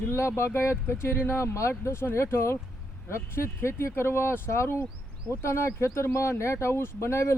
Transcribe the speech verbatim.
જિલ્લા બાગાયત કચેરીના માર્ગદર્શન હેઠળ રક્ષિત ખેતી કરવા સારું પોતાના ખેતરમાં નેટ હાઉસ બનાવેલ